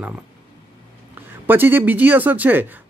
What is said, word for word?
પછી જે બીજી અસર છે